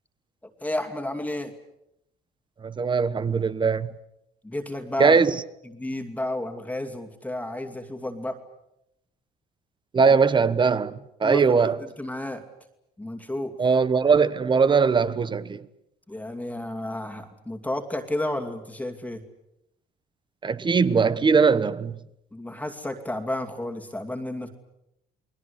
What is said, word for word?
ايه يا احمد عامل ايه؟ أنا تمام الحمد لله. جيت لك بقى جايز. جديد بقى والغاز وبتاع، عايز اشوفك بقى. لا يا باشا، قدها في المره أي اللي فاتت وقت. معاك، ما نشوف. اه المرة دي المرة دي أنا اللي هفوز أكيد. يعني آه، متوقع كده ولا انت شايف ايه؟ أكيد، ما أكيد أنا اللي هفوز. انا حاسك تعبان خالص، تعبان منك.